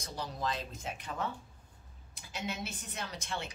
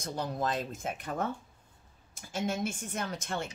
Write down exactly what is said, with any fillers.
a long way with that colour. And then this is our metallic